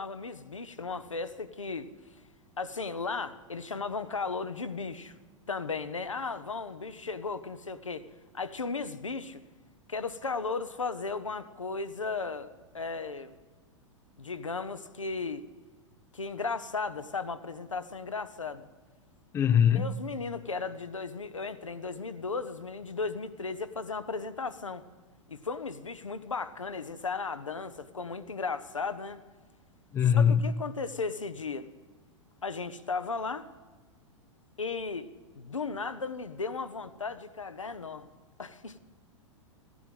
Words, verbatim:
chamava Miss Bicho, numa festa que, assim, lá eles chamavam calouro de bicho também, né? Ah, vão, o bicho chegou, que não sei o quê. Aí tinha o Miss Bicho, que era os calouros fazer alguma coisa, é, digamos que, que engraçada, sabe? Uma apresentação engraçada. Uhum. E os meninos que era de dois mil, eu entrei em dois mil e doze, os meninos de dois mil e treze iam fazer uma apresentação. E foi um Miss Bicho muito bacana, eles ensaiaram a dança, ficou muito engraçado, né? Uhum. Só que o que aconteceu esse dia? A gente estava lá e do nada me deu uma vontade de cagar enorme.